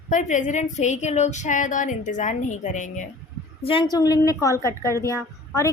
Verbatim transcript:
पर president Fei के लोग शायद और इंतज़ार नहीं करेंगे। ज़ेंग चुंगलिंग ने कॉल कट कर दिया और